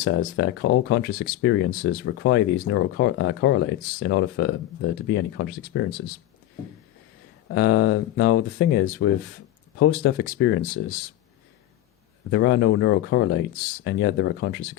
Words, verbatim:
says that all conscious experiences require these neural cor uh, correlates in order for there to be any conscious experiences. Uh, now, the thing is, with post-death experiences, there are no neural correlates, and yet there are conscious experiences.